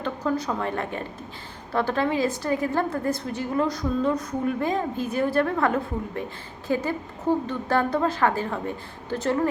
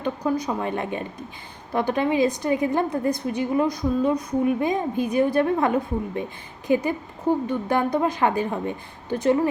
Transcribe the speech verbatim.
ততক্ষণ সময় লাগে আর কি, ততটা আমি রেস্টে রেখে দিলাম, তাতে সুজিগুলোও সুন্দর ফুলবে, ভিজেও যাবে, ভালো ফুলবে, খেতে খুব দুর্দান্ত বা স্বাদের হবে। তো চলুন